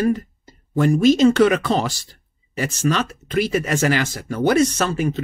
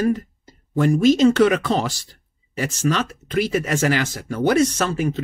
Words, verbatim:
And when we incur a cost, that's not treated as an asset. Now, what is something